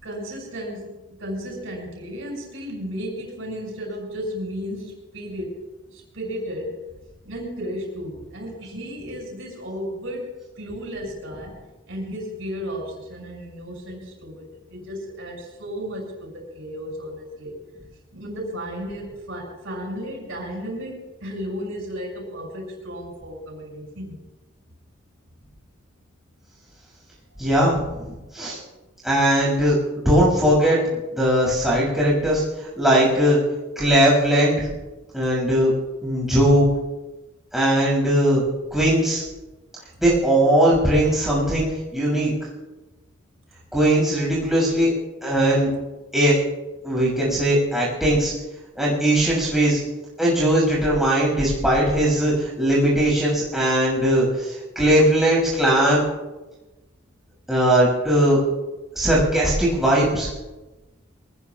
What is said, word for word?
consistent consistently and still make it fun instead of just mean spirit spirited and crash too. And he is this awkward clueless guy, and his weird obsession and innocence to it it just adds so much to the chaos, honestly. And the family, fa- family dynamic alone is like a perfect storm for comedy. Yeah, and uh, don't forget the side characters like uh, Cleveland and uh, Joe and uh, Queens. They all bring something unique. Queens ridiculously and a we can say actings and Asian ways, and Joe is determined despite his uh, limitations, and uh, Cleveland's clam uh, to sarcastic vibes.